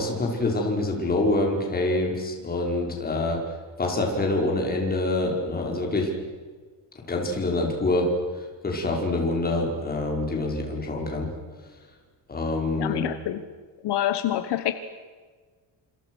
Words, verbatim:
Super viele Sachen wie so Glowworm Caves und äh, Wasserfälle ohne Ende. Ne? Also wirklich ganz viele naturbeschaffende Wunder, ähm, die man sich anschauen kann. Ja, Ähm, mega cool. Mal schon mal perfekt.